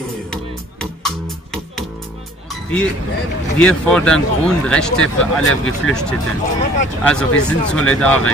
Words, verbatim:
Wir, wir fordern Grundrechte für alle Geflüchteten. Also wir sind solidarisch.